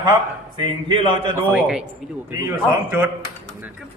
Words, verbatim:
ครับสิ่งที่เราจะดูมีอยู่สองจุด